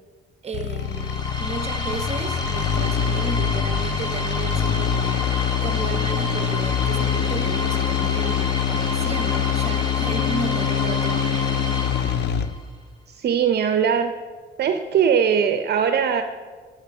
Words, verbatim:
Eh, Muchas veces nuestros amigos literalmente terminan siendo como hermanos porque ese tipo de cosas se convierten siempre, ya el uno por el otro. Sí, ni hablar. ¿Sabes que ahora?